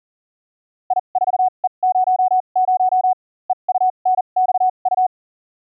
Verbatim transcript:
(no speech)